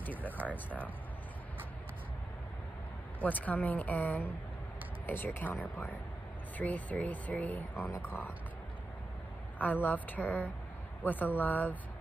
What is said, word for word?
do the cards though. What's coming in is your counterpart. three three three on the clock. I loved her with a love